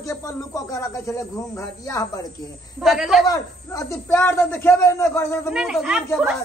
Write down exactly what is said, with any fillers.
के पल्लू को करा के चले घूम घाट या बढ़ के अक्टूबर अति प्यार तो देखेबे न कर त मुंह तो दूर के बात